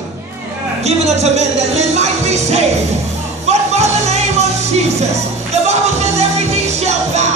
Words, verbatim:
Given unto men that men might be saved. But by the name of Jesus, the Bible says every knee shall bow.